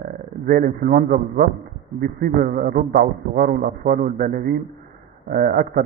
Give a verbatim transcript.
زي الانفلونزا بالظبط، بيصيب الرضع والصغار والاطفال والبالغين اكتر